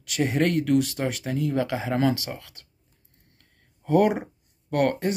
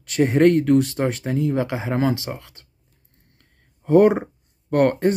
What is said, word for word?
چهره دوست داشتنی و قهرمان ساخت. هور با